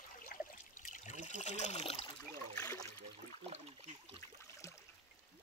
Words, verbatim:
Ну, сколько я не собирал, это даже, и то был чистый.